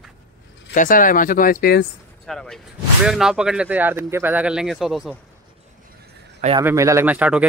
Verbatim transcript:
कैसा रहा हिमांशु तुम्हारा एक्सपीरियंस? अच्छा रहा भाई। एक नाव पकड़ लेते हैं यार, दिन के पैदा कर लेंगे सौ दो सौ। यहाँ पे मेला लगना स्टार्ट हो गया।